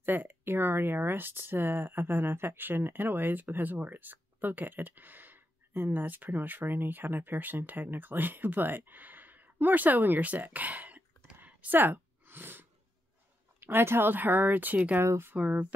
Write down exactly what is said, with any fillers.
that you're already at risk uh, of an infection anyways because of where it's located. And that's pretty much for any kind of piercing technically, but more so when you're sick. So, I told her to go for